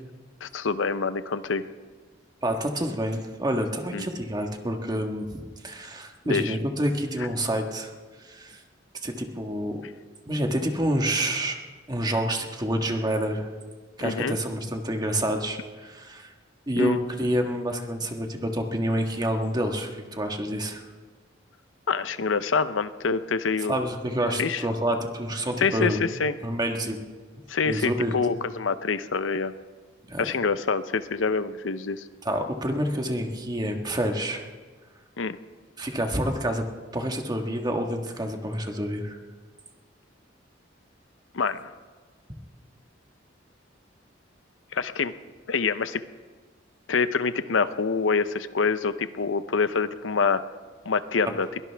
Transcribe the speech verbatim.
Tudo bem, mano, e contigo? Pá, está tudo bem. Olha, estava aqui a Hum, ligar-te porque, hum, imagina, Diz. encontrei aqui tipo um site que tem tipo, imagina, tem tipo uns, uns jogos tipo do Would You Rather que acho que até Uhum. são bastante engraçados e eu Hum. queria basicamente saber tipo a tua opinião aqui em algum deles. O que é que tu achas disso? Ah, acho engraçado, mano. Te- Tens aí Sabes o. o que é que eu acho que Diz? estou a falar? Tipo, uns que são Sim, tipo sim, sim, sim. vermelhos e, e Sim, sim, azuis. tipo coisa Matrix, sabe? Yeah. Acho É. engraçado, sim, sim, já vi alguns vídeos disso. Tá, o primeiro que eu tenho aqui é: preferes Hum. ficar fora de casa para o resto da tua vida ou dentro de casa para o resto da tua vida? Mano, acho que. Aí, é, mas tipo, queria dormir tipo na rua e essas coisas, ou tipo, poder fazer tipo uma, uma tenda, tipo,